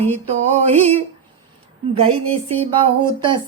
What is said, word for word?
तो ही गई निसी बहुत